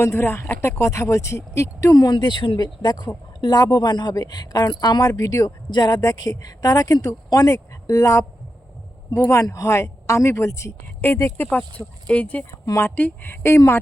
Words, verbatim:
বন্ধুরা একটা কথা বলছি, একটু মন দিয়ে শুনবে, দেখো লাভবান হবে। কারণ আমার ভিডিও যারা দেখে তারা কিন্তু অনেক লাভবান হয়। আমি বলছি, এই দেখতে পাচ্ছ এই যে মাটি, এই মাটি